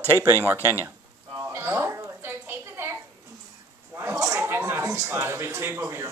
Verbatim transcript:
tape anymore, can you? Oh, no? Is there tape in there? Why is my head not spotted? There'll be tape over your